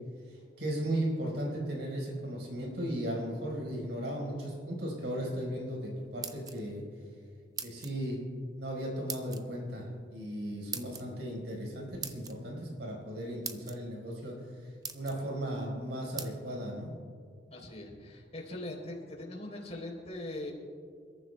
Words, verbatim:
que es muy importante tener ese conocimiento y a lo mejor ignoraba muchos puntos que ahora estoy viendo de tu parte que, que sí no había tomado en cuenta y son bastante interesantes e importantes para poder impulsar el negocio de una forma más adecuada, ¿no? Así es. Excelente, que tengas una excelente